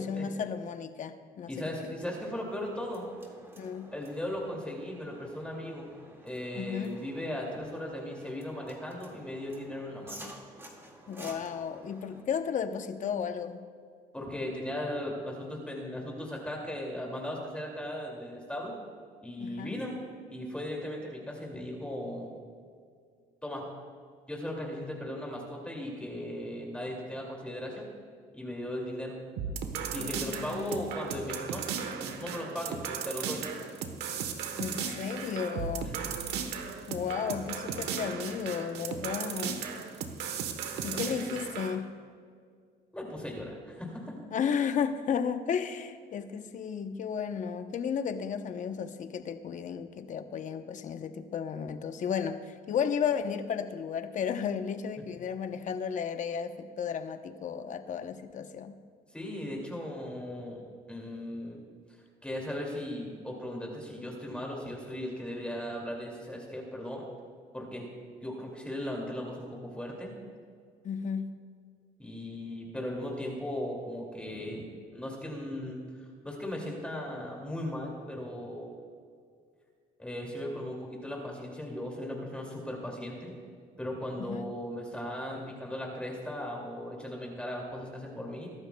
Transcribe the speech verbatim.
más salomónica. No ¿Y, sabes, ¿Y sabes qué fue lo peor de todo? Uh-huh. El dinero lo conseguí, me lo prestó un amigo. Eh, uh-huh. Vive a tres horas de mí, se vino manejando y me dio el dinero en la mano. Wow. ¿Y por qué no te lo depositó o algo? Porque tenía asuntos, asuntos acá que mandados que hacer acá del estado y uh-huh. vino y fue directamente a mi casa y me dijo: toma, yo solo que necesito perder una mascota y que nadie te tenga consideración, y me dio el dinero y dije: te los pago cuando. Y me dijo: no, no me los pagues, te los doy. ¿En serio? Wow, qué súper amigo, ¿verdad? ¿Y qué le hiciste? Me puse a llorar. Es que sí, qué bueno, qué lindo que tengas amigos así que te cuiden, que te apoyen pues en ese tipo de momentos. Y bueno, igual iba a venir para tu lugar, pero el hecho de que viniera manejando le agregaría efecto dramático a toda la situación. Sí, de hecho, mmm, quería saber si, o preguntarte si yo estoy mal o si yo soy el que debería hablar y decir: ¿sabes qué? Perdón, porque yo creo que sí le levanté la voz un poco fuerte. Uh-huh. Y, pero al mismo tiempo como que no es que no es que me sienta muy mal, pero eh, sí me probó un poquito la paciencia. Yo soy una persona súper paciente, pero cuando uh-huh. me están picando la cresta o echándome en cara cosas que hacen por mí,